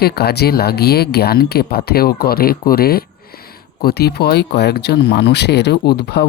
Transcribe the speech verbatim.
বিবেককে কাজে লাগিয়ে জ্ঞানকে পাথেয় করে করে কতিপয় কয়েকজন মানুষের উদ্ভাবন